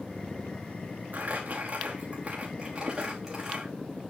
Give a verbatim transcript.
(no speech)